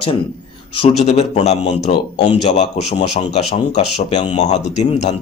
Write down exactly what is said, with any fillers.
সূর্যদেবের প্রণাম মন্ত্র ওম জবা কুসুম শঙ্কা শং কাশ্যপেয়ং মহাদুতিম ধান